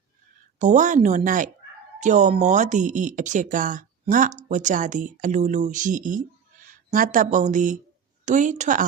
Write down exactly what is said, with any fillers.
ဘဝနွန်၌ပျော်မောသည်ဤအဖြစ်ကားငါဝကြသည်အလိုလိုရှိ၏ငါတပ်ပုံသည်သွေးထွက်